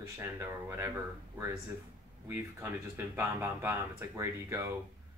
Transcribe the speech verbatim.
crescendo or whatever. Whereas if we've kind of just been bam, bam, bam, it's like, where do you go